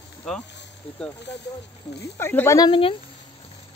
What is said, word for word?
Ito? Ito. Lupa namin yan.